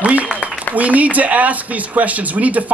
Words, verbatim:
We, we need to ask these questions. We need to find